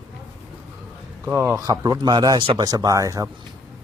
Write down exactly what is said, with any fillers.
ก็ขับรถมาได้สบายๆครับ